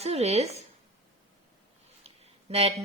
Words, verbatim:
answer is that